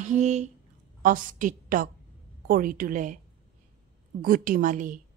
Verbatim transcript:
সি অস্তিত্বক কৰি তোলে গুটিমালি।